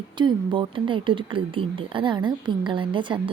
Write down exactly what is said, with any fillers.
ഏറ്റവും ഇമ്പോർട്ടൻ്റ് ആയിട്ടൊരു കൃതിയുണ്ട്, അതാണ് പിങ്കളൻ്റെ ചന്ദ്രൻ.